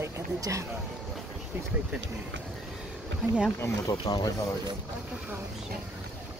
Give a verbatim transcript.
Eikä niitä. Miksi ei tehty mitään? I am. I'm gonna go down with her again.